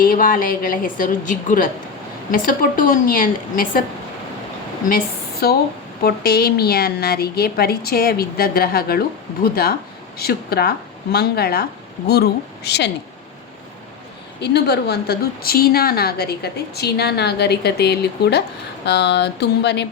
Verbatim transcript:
ದೇವಾಲಯಗಳ ಹೆಸರು ಜಿಗ್ಗುರತ್. ಮೆಸೊಪೊಟೋಮಿಯನ್ ಮೆಸ ಮೆಸೊಪೊಟೇಮಿಯನ್ನರಿಗೆ ಪರಿಚಯವಿದ್ದ ಗ್ರಹಗಳು ಬುಧ, ಶುಕ್ರ, ಮಂಗಳ, ಗುರು, ಶನಿ. ಇನ್ನು ಬರುವಂಥದ್ದು ಚೀನಾ ನಾಗರಿಕತೆ. ಚೀನಾ ನಾಗರಿಕತೆಯಲ್ಲಿ ಕೂಡ ತುಂಬಾ